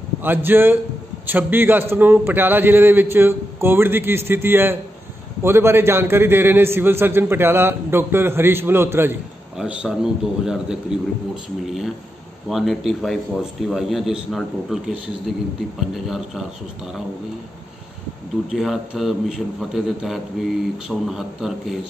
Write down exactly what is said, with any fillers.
ਅੱਜ छब्बी अगस्त ਨੂੰ ਪਟਿਆਲਾ ਜ਼ਿਲ੍ਹੇ ਦੇ ਵਿੱਚ ਕੋਵਿਡ ਦੀ ਕੀ ਸਥਿਤੀ ਹੈ ਉਹਦੇ ਬਾਰੇ ਜਾਣਕਾਰੀ ਦੇ ਰਹੇ ਨੇ civil surgeon Patiala doctor Harish Malhotra ਜੀ। ਅੱਜ ਸਾਨੂੰ दो हज़ार ਦੇ ਕਰੀਬ ਰਿਪੋਰਟਸ ਮਿਲੀਆਂ, एक सौ पचासी ਪੋਜ਼ਿਟਿਵ ਆਈਆਂ, ਜਿਸ ਨਾਲ ਟੋਟਲ ਕੇਸਿਸ ਦੀ ਗਿਣਤੀ पाँच हज़ार चार सौ सतारह हो गई है। दूजे हथ मिशन फतेह के तहत भी एक सौ उनहत्तर केस